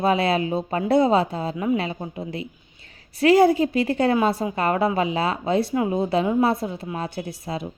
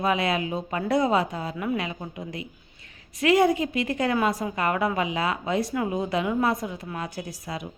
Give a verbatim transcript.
దేవాలయాల్లో పండుగ వాతావరణం నెలకొంటుంది. శ్రీహరికి ప్రీతికర మాసం కావడం వల్ల వైష్ణవులు ధనుర్మాస వ్రతం ఆచరిస్తారు.